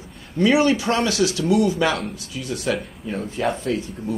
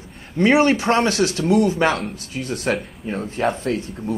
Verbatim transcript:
merely promises to move mountains. Jesus said, you know, if you have faith, you can move